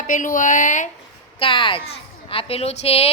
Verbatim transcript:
આપેલું હોય કાચ આપેલું છે